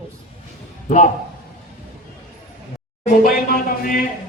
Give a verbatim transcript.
વાહ મોબાઈલમાં તમને